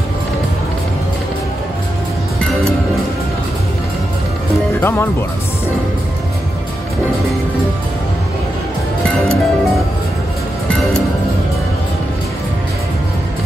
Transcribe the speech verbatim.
Come on, bonus.